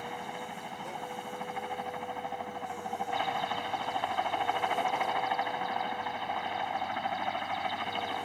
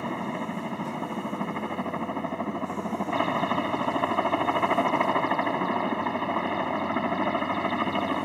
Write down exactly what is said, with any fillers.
(no speech)